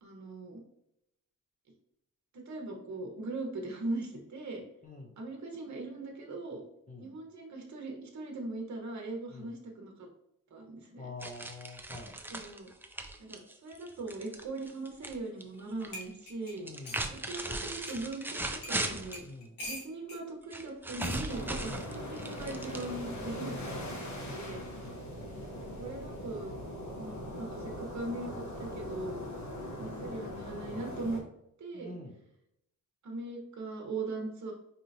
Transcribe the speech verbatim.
あの、い例えばこう、グループで話してて、うん、アメリカ人がいるんだけど、うん、日本人が一人、一人でもいたら英語うん。話したくなかったんですあね。あ、はでも、なんか、それだと一向に話せるようにもならないし、い。うん、どちらかというと文法とかその、うん、リスニングが得意だったのに、なんかスピーキングが一番できなかったので、これだと、まあ、なんかせっかくアメリカ来たけど、話せるようにならないなと思って、うん。アメリカ横断ツアー